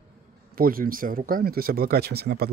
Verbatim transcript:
пользуемся руками, то есть облокачиваемся на подложку.